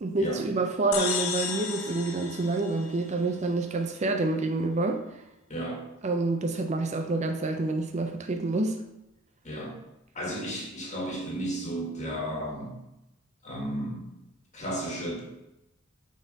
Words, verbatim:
und nicht zu Ja. überfordern, nur weil mir das irgendwie dann zu langsam geht. Da bin ich dann nicht ganz fair dem gegenüber. Ja. Ähm, deshalb mache ich es auch nur ganz selten, wenn ich es mal vertreten muss. Ja. Also ich, ich glaube, ich bin nicht so der ähm, klassische